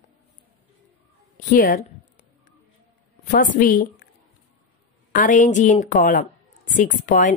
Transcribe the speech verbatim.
Here, first we arrange in column six point